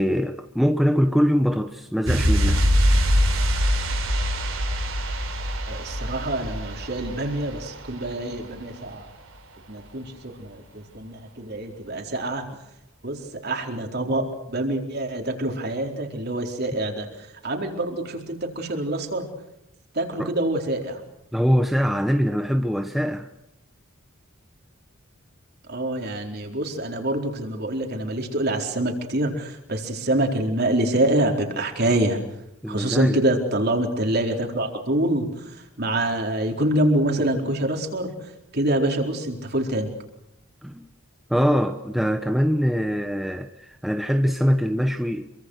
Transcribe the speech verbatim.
ممكن اكل كل يوم بطاطس ما ازهقش منها. الصراحة أنا من عشاق البامية، بس تكون بقى إيه، بامية ساقعة، ما تكونش سخنة، تستناها كده إيه تبقى ساقعة. بص، أحلى طبق بامية تاكله في حياتك اللي هو الساقع ده. عامل برضك، شفت أنت الكشري الأصفر؟ تاكله كده هو ساقع. ده هو ساقع عالمي، ده انا بحبه هو ساقع. اه يعني بص، انا برضك زي ما بقول لك، انا ماليش تقول على السمك كتير، بس السمك المقلي ساقع بيبقى حكايه. خصوصا بمزاج. كده تطلعه من التلاجة تاكله على طول، مع يكون جنبه مثلا كشري اصفر كده يا باشا. بص انت فول تاني. اه ده كمان آه، انا بحب السمك المشوي.